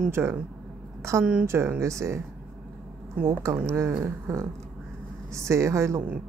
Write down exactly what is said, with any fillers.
吞象吞象嘅蛇，好冇勁咧嚇！蛇喺籠